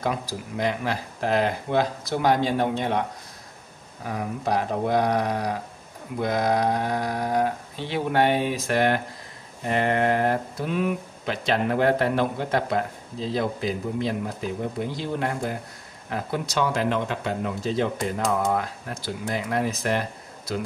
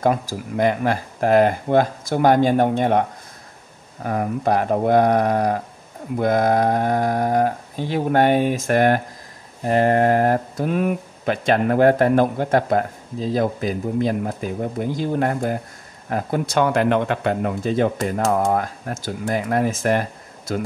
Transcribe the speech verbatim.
con chuẩn mẹ này tại vừa số mai miền đông nha lọ bà đầu vừa hiu này sẽ tuấn bạch chăn với tại nông có tập bạn dầu biển bữa miền mà tiểu với bữa hiu này về quân chong tại nông tập bạn nông cho dầu biển nó nó chuẩn mẹ này sẽ chuẩn